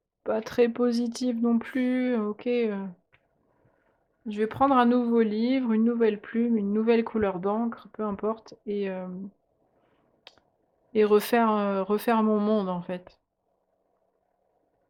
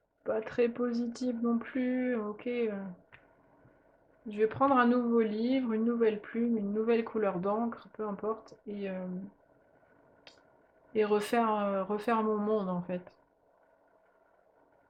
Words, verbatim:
Pas très positive non plus, OK, heu je vais prendre un nouveau livre, une nouvelle plume, une nouvelle couleur d'encre, peu importe et hem et refaire, heu, refaire mon monde, en fait.